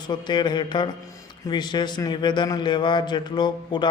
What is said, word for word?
નવસો તેર હેઠળ વિશેષ નિવેદન લેવા જેટલો પુરાવો